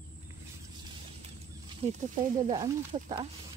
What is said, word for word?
Dito tayo dadaan sa taas.